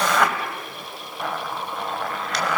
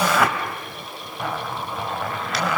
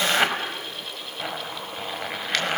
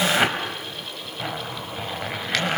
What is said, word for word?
(no speech)